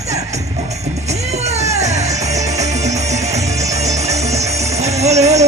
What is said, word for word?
Hello, hello.